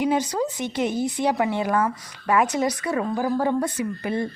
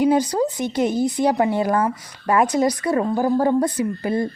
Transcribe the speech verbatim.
பிகினர்ஸும் சீக்கிரம் ஈஸியாக பண்ணிடலாம். பேச்சுலர்ஸ்க்கு ரொம்ப ரொம்ப ரொம்ப சிம்பிள்.